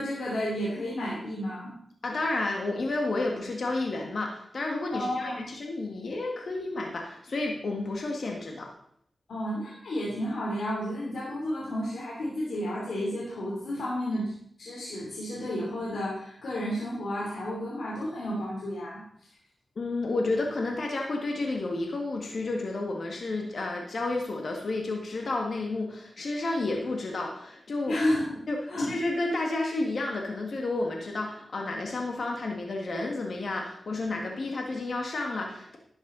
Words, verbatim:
这个的也可以满意吗？啊，当然，我因为我也不是交易员嘛，当然如果你是交易员，其哦实你也可以买吧，所以我们不受限制的。哦，那也挺好的呀。我觉得你在工作的同时，还可以自己了解一些投资方面的知知识，其实对以后的个人生活啊、财务规划都很有帮助呀。嗯，我觉得可能大家会对这个有一个误区，就觉得我们是呃交易所的，所以就知道内幕。事实上也不知道，就就其实跟大家是一样的，可能最多我们知道啊、哪个项目方它里面的人怎么样，或者说哪个币它最近要上了，